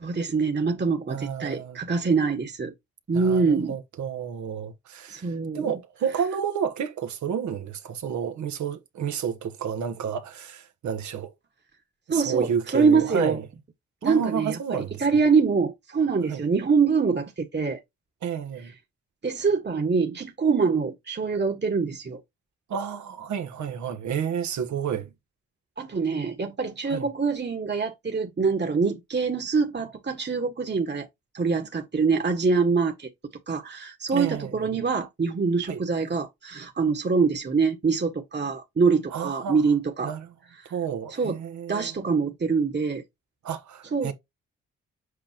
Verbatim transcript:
そうですね、生卵は絶対あ欠かせないです。うあ、なるん。ほど。そう。でも、他のものは結構揃うんですか？その、味噌味噌とか、なんか、なんでしょう、そういうそうそう、揃いま系のすよ。はい。なんかね、ああ、そうやっぱりイタリアなんですね。にもそうなんですよ、はい。日本ブームが来てて、ええ。で、スーパーにキッコーマンの醤油が売ってるんですよ。ああ、はいはいはい。ええ、すごい。あとね、やっぱり中はい。国人がやってる、なんだろう、日系のスーパーとか中国人が取り扱ってるね、アジアンマーケットとか、そえういったところにえ、は日本のはい。食材があの揃うんですよね。味噌とか海苔とかみりんああ、なとか。るほど。へそう、だしとえ。かも売ってるんで、あ、そう、え